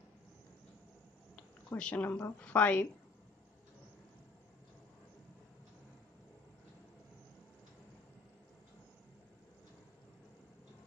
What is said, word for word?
Question number five.